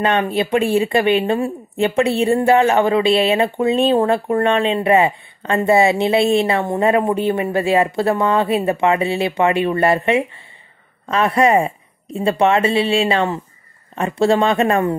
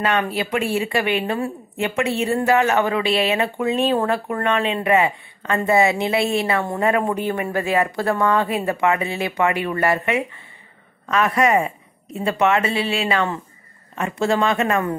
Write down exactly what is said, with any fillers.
நாம் எப்படி இருக்க வேண்டும், எப்படி இருந்தால் அவருடைய எனக்குள் நீ உனக்குள் நான் என்ற அந்த நிலையை நாம் உணர முடியும் என்பதை அற்புதமாக இந்த பாடலிலே பாடியுள்ளார்கள். ஆக இந்த பாடலிலே நாம் அற்புதமாக நாம்